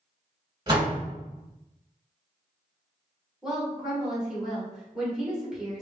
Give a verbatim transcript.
Well, grumble as he will, when Venus appears,